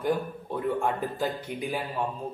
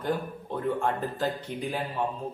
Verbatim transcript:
ഒരു അടുത്ത കിടിലൻ മമ്മൂട്ടി